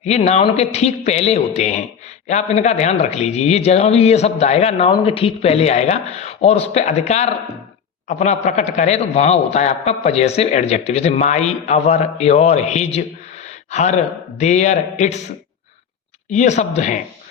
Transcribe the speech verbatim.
ये नाउन के ठीक पहले होते हैं, आप इनका ध्यान रख लीजिए। ये जहाँ भी ये शब्द आएगा नाउन के ठीक पहले आएगा और उस पर अधिकार अपना प्रकट करे तो वहाँ होता है आपका पजेसिव एडजेक्टिव। जैसे माई, अवर, your, his, her, there, it's, ये शब्द हैं।